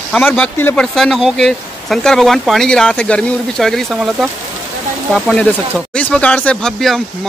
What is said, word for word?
हमारे भक्ति ले प्रसन्न हो के शंकर भगवान पानी गिरा थे, गर्मी उर्मी चढ़ गई समझ था तो अपन दे सकते हो। इस प्रकार से भव्य